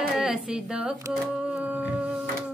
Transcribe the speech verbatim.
सिद्धों को